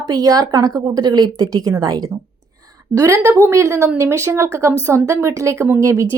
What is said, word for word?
P R കണക്കുകൂട്ടലുകളെയും തെറ്റിക്കുന്നതായിരുന്നു. ദുരന്തഭൂമിയിൽ നിന്നും നിമിഷങ്ങൾക്കകം സ്വന്തം വീട്ടിലേക്ക് മുങ്ങിയ വിജയ്